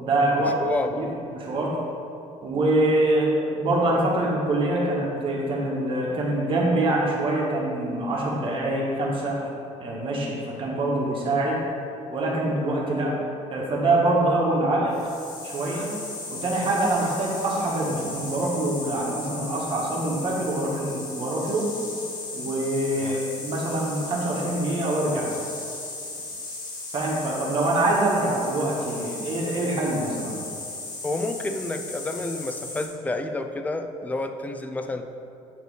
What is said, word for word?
ده مشوار مشوار. وبرضه انا فتره الكليه كانت كان كان جنبي يعني شويه، كان عشر دقائق خمسه مشي، فكان برضه بيساعد. ولكن الوقت لا، فده برضه اول عائق شويه. وتاني حاجه انا محتاج اصحى بدري، كنت بروح له يعني مثلا اصحى اصلي الفجر واروح واروح له، ومثلا خمسة وعشرين دقيقه وارجع. فاهم؟ طب لو انا عايز ارجع دلوقتي ايه ايه الحل مثلا؟ هو ممكن انك ادام المسافات بعيده وكده اللي هو تنزل مثلا